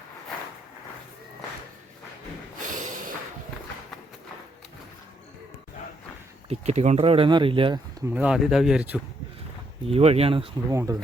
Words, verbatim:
Ticket counter എവിടെയെന്ന് അറിയില്ല. നമ്മൾ ആദ്യം ഇതാ വിചാരിച്ചു ഈ വഴിയാണ് നമ്മൾ പോകേണ്ടത്.